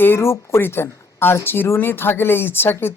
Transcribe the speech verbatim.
এইরূপ করিতেন। আর চিরুনি থাকিলে ইচ্ছাকৃত